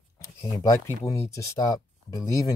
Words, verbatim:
And black people need to stop believing